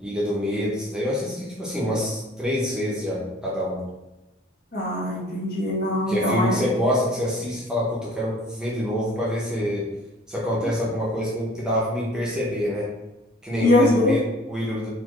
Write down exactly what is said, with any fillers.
Ilha do Medo, isso daí eu assisti, tipo assim, umas três vezes já, cada um. Ah, entendi. Não, Que é então filme que você aí. gosta, que você assiste e fala, puta, eu quero ver de novo pra ver se, se acontece alguma coisa que que dava pra me perceber, né? Que nem E o Ilha eu do Medo, o Ilha do